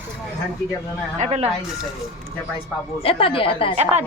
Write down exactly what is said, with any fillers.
এটা দিয়া এটা